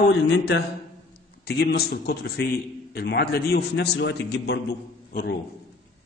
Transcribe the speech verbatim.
حاول ان انت تجيب نصف القطر في المعادلة دي وفي نفس الوقت تجيب برضو الرو.